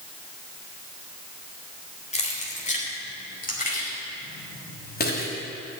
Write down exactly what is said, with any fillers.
(no speech)